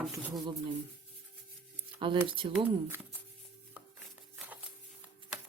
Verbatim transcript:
тут головним. Але в цілому